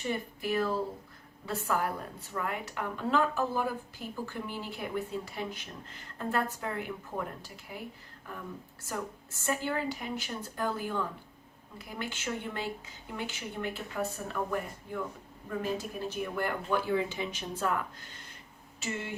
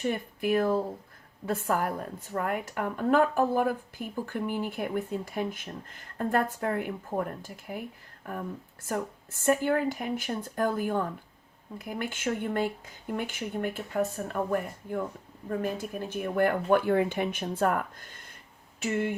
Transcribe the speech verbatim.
to feel the silence, right? Um, not a lot of people communicate with intention, and that's very important, okay? Um, so set your intentions early on, okay? Make sure you make you make sure you make a person aware, your romantic energy aware of what your intentions are. Do